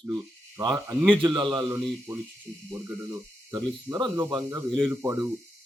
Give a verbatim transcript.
అన్ని జిల్లాలలోని పోలీస్ స్టేషన్కి బోరుగడ్డలు తరలిస్తున్నారు. అందులో భాగంగా వేలేరుపాడు